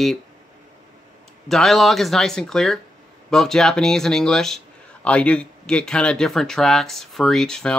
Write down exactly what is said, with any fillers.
The dialogue is nice and clear, both Japanese and English. Uh, you do get kind of different tracks for each film.